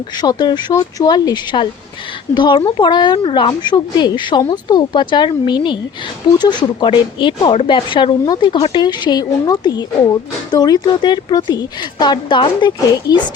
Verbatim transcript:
সতেরোশো চুয়াল্লিশ সাল। ধর্মপরায়ণ রাম সুখদেব সমস্ত উপাচার মেনে পুজো শুরু করেন। এরপর ব্যবসার উন্নতি ঘটে। সেই উন্নতি ও দরিদ্রদের প্রতি তার দান দেখে ইস্ট